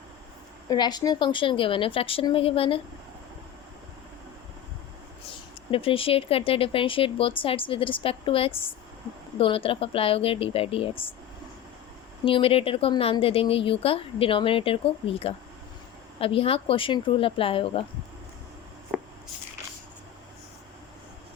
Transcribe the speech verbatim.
Rational function given है, fraction में given है। डिफ्रेंशिएट करते हैं, differentiate both sides with respect to x, दोनों तरफ अप्लाई हो गया D by D x. Numerator को हम नाम दे देंगे यू का, डिनोमिनेटर को वी का। अब यहाँ क्वोशिएंट रूल अप्लाई होगा।